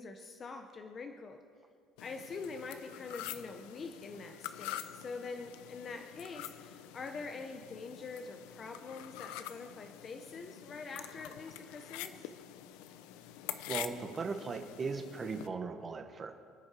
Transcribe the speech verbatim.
are soft and wrinkled. I assume they might be kind of, you know, weak in that state. So then, in that case, are there any dangers or problems that the butterfly faces right after it leaves the chrysalis? Well, the butterfly is pretty vulnerable at first.